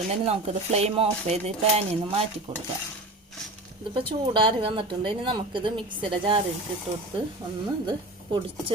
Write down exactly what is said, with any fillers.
ഇനി നമുക്കിത് flame off ചെയ്ത് പാനിൽ നിന്ന് മാറ്റി കൊടുക്കാം. ഇതിപ്പോൾ ചൂടാറി വന്നിട്ടുണ്ട്. ഇനി നമുക്കിത് മിക്സിയുടെ ജാറിൽ ഇട്ട് കൊടുത്ത് ഒന്ന് ഇത് പൊടിച്ച്